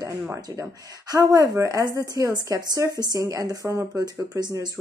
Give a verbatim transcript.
and martyrdom. However, as the tales kept surfacing and the former political prisoners